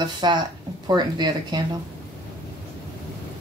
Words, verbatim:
The fat, pour it into the other candle.